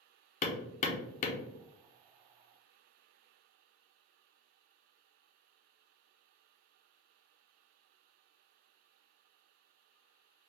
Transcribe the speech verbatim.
(no speech)